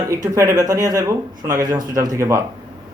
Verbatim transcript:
একটু ফ্যাটে ব্যথা নিয়ে যাবো সোনাগাজী হসপিটাল থেকে বাদ।